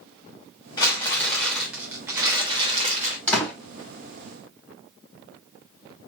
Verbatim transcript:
(no speech)